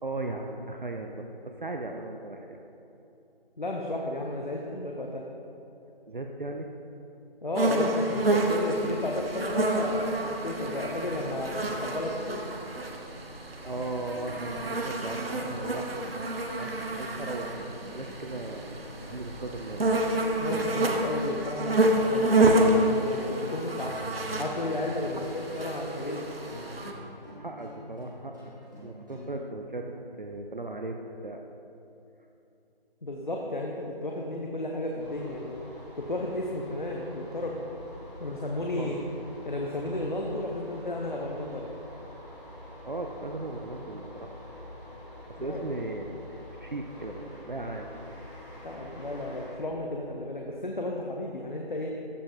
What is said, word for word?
اه يعني اخير برضه، بس عادي يعني ممكن واحد يعني. لا مش واحد يا عم، انا زعلت خلي بالك وقتها. زعلت يعني؟ اه اه بس كده عندي القدر حقك بصراحة، حقك. أنا كنت بتفرج كوتشات كنت بنام عليك وبتاع. بالظبط، يعني انت كنت واخد مني كل حاجه في الدنيا، كنت واخد اسمي كمان محترم. كانوا بيسموني اه كانوا بيسموني رونالدو، رحت قلت انا هبقى رونالدو. اه كنت عايز ابقى رونالدو بصراحة، بس اه اسمي شيك كده، لا عادي. لا لا لا لا، طول عمري كده خلي بالك، بس انت برضه حبيبي، يعني انت ايه